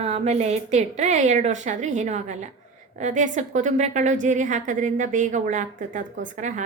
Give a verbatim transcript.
ಆಮೇಲೆ ಎತ್ತಿಟ್ರೆ ಎರಡು ವರ್ಷ ಆದರೂ ಏನೂ ಆಗೋಲ್ಲ. ಅದೇ ಸ್ವಲ್ಪ ಕೊತ್ತಂಬರಿ ಕಾಳು ಜೀರಿಗೆ ಹಾಕೋದ್ರಿಂದ ಬೇಗ ಹುಳ ಆಗ್ತದೆ, ಅದಕ್ಕೋಸ್ಕರ